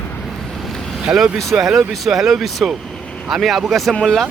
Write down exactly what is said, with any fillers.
Hello বিশ্ব, hello বিশ্ব, hello বিশ্ব। আমি আবু কাসেম মোল্লা।